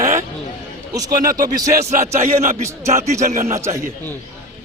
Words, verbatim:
है उसको ना तो विशेष राज्य चाहिए ना जाति जनगणना चाहिए।